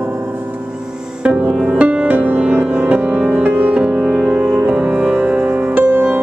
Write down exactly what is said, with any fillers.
(no speech)